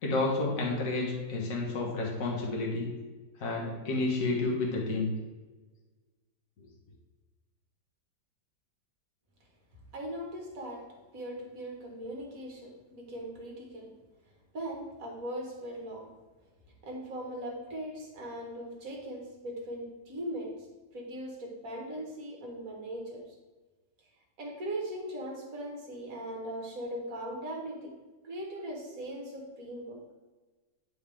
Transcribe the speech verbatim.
It also encourages a sense of responsibility and initiative with the team. I noticed that peer to peer communication became critical when hours were long. Informal updates and check ins between teammates reduced dependency on managers. Encouraging transparency and uh, shared accountability created a sense of teamwork.